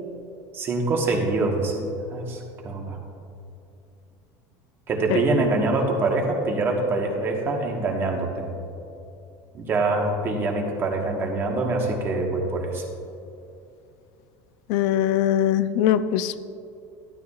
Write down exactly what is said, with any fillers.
Cinco seguidos. ¿Qué onda? Que te pillen engañando a tu pareja, pillar a tu pareja engañándote. Ya pillé a mi pareja engañándome, así que voy por eso. Ah, no, pues